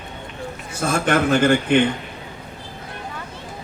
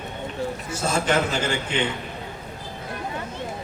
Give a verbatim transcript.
ಸಹಕಾರ ನಗರಕ್ಕೆ